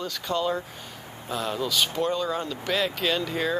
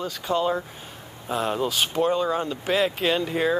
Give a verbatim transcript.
this color. Uh, little spoiler on the back end here.